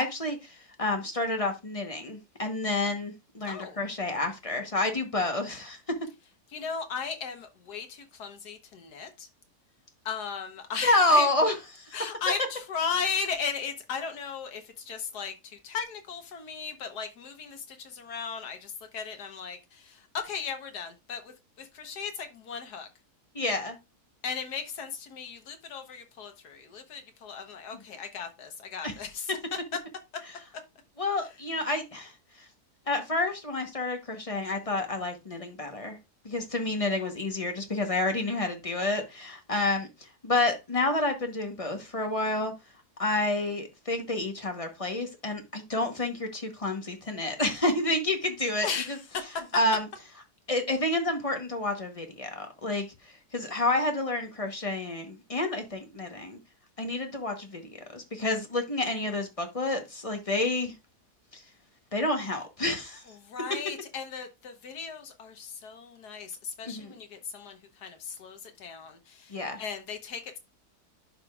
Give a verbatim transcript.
actually um, started off knitting and then learned oh. to crochet after. So I do both. You know, I am way too clumsy to knit. Um, no. I, I've tried, and it's, I don't know if it's just, like, too technical for me, but, like, moving the stitches around, I just look at it and I'm like, okay, yeah, we're done. But with, with crochet, it's like one hook. Yeah. And it makes sense to me. You loop it over, you pull it through. You loop it, you pull it. I'm like, okay, I got this. I got this. Well, you know, I, at first when I started crocheting, I thought I liked knitting better. Because to me, knitting was easier just because I already knew how to do it. Um, but now that I've been doing both for a while, I think they each have their place. And I don't think you're too clumsy to knit. I think you could do it. You just, um, I, I think it's important to watch a video. Like, because how I had to learn crocheting and I think knitting, I needed to watch videos. Because looking at any of those booklets, like, they... They don't help. Right. And the, the videos are so nice, especially mm-hmm. when you get someone who kind of slows it down. Yeah. And they take it